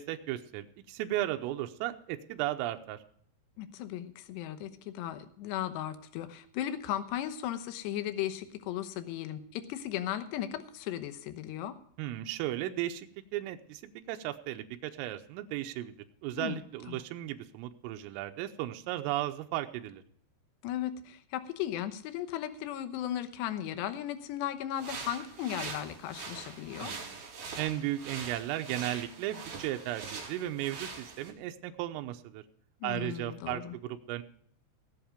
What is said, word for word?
destek gösterir. İkisi bir arada olursa etki daha da artar. E, tabii ikisi bir arada etkiyi daha daha da artırıyor. Böyle bir kampanya sonrası şehirde değişiklik olursa diyelim, etkisi genellikle ne kadar sürede hissediliyor? Hımm, şöyle, değişikliklerin etkisi birkaç hafta ile birkaç ay arasında değişebilir. Hımm, Özellikle tamam. ulaşım gibi somut projelerde sonuçlar daha hızlı fark edilir. Evet. Ya peki gençlerin talepleri uygulanırken yerel yönetimler genelde hangi engellerle karşılaşabiliyor? En büyük engeller genellikle bütçe yetersizliği ve mevcut sistemin esnek olmamasıdır. Ayrıca Hımm, farklı doğru. grupların